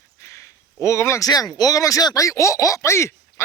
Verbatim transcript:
โอ้กำลังเสี่ยงโอ้กำลังเสี่ยงไปโอ้โอ้ไป